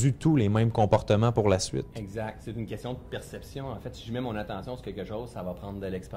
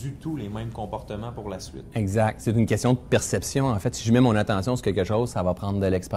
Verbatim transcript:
du tout les mêmes comportements pour la suite. Exact. C'est une question de perception. En fait, si je mets mon attention sur quelque chose, ça va prendre de l'expérience.